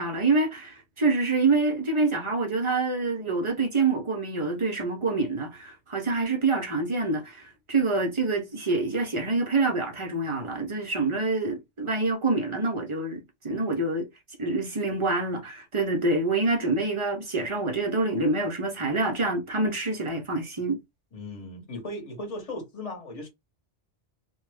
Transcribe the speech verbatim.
到了，因为确实是因为这边小孩儿，我觉得他有的对坚果过敏，有的对什么过敏的，好像还是比较常见的。这个这个写要写上一个配料表儿太重要了，这省着万一要过敏了，那我就那我就心心灵不安了。对对对，我应该准备一个写上我这个兜里里面有什么材料，这样他们吃起来也放心。嗯，你会你会做寿司吗？我觉得